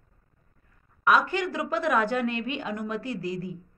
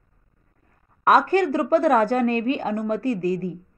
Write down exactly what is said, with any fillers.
आखिर द्रुपद राजा ने भी अनुमति दे दी।